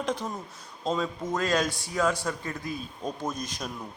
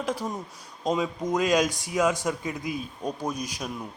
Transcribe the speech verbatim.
ਤੁਹਾਨੂੰ, ਉਵੇਂ ਪੂਰੇ ਐਲ ਸੀ ਆਰ ਸਰਕਿਟ ਦੀ ਓਪੋਜੀਸ਼ਨ ਨੂੰ